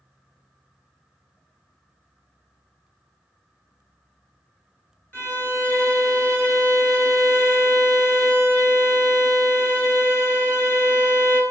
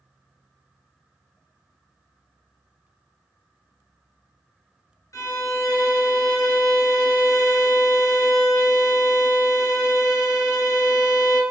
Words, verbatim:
(no speech)